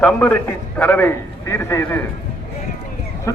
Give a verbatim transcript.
தம்புரெட்டி கடவை சீர் செய்து